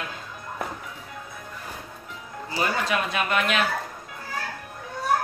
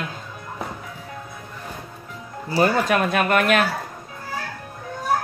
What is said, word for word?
Mới một trăm phần trăm các bác nha.